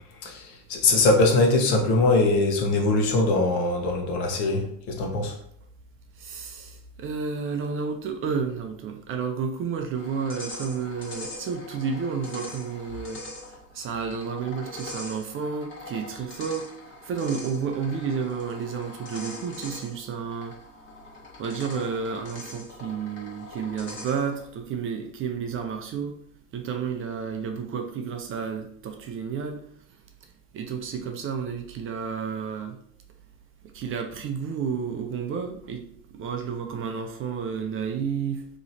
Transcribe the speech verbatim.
C'est sa personnalité tout simplement et son évolution dans, dans, dans la série. Qu'est-ce que t'en penses? Euh, alors Naruto, euh, Naruto. Alors Goku, moi je le vois euh, comme, euh, tu sais, au tout début on le voit comme, euh, ça, dans Dragon Ball, c'est un enfant qui est très fort. En fait, on, on, voit, on vit les, les aventures de Goku, tu sais, c'est juste un, on va dire, euh, un enfant qui, qui aime bien se battre, donc qui aime, qui aime les arts martiaux. Notamment, il a, il a beaucoup appris grâce à Tortue Géniale. Et donc, c'est comme ça, à mon avis, qu'il a, qu'il a pris goût au, au combat. Et moi, je le vois comme un enfant euh, naïf,